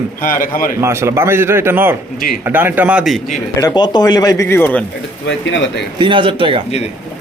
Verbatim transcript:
হ্যাঁ এটা খামারে মাশাআল্লাহ বামে যেটা এটা নর জি আর ডানেরটা মাদি এটা কত হইলে ভাই বিক্রি করবেন এটা ভাই তিন হাজার টাকা তিন হাজার টাকা জি জি